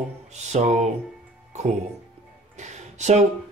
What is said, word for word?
So cool. So